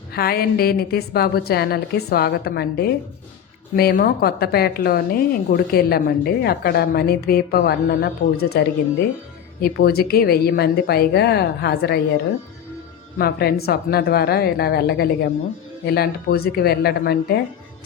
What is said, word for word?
Hi అండి, నితీష్ బాబు ఛానల్కి స్వాగతం అండి. మేము కొత్తపేటలోని గుడికి వెళ్ళామండి. అక్కడ మణిద్వీప వర్ణన పూజ జరిగింది. ఈ పూజకి వెయ్యి మంది పైగా హాజరయ్యారు. మా ఫ్రెండ్ స్వప్న ద్వారా ఇలా వెళ్ళగలిగాము. ఇలాంటి పూజకి వెళ్ళడం అంటే